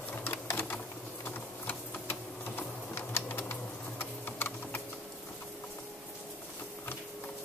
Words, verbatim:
(no speech)